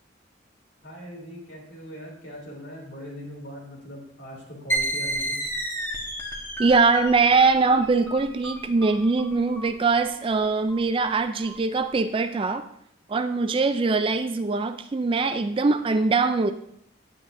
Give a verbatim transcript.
हाय जी, कैसे हो यार? क्या चल रहा है बड़े दिनों बाद? मतलब आज तो कॉल किया मुझे। यार मैं ना बिल्कुल ठीक नहीं हूँ बिकॉज मेरा आज जीके का पेपर था और मुझे रियलाइज हुआ कि मैं एकदम अंडा हूँ।